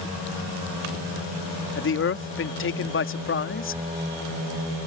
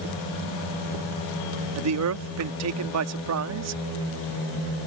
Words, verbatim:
Had the Earth been taken by surprise?